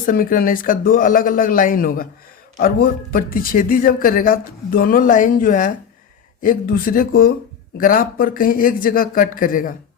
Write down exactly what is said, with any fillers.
समीकरण है इसका दो अलग अलग लाइन होगा और वो प्रतिच्छेदी जब करेगा तो दोनों लाइन जो है एक दूसरे को ग्राफ पर कहीं एक जगह कट करेगा।